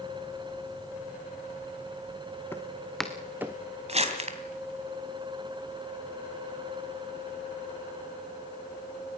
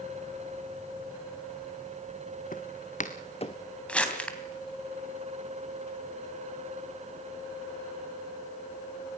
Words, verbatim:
(no speech)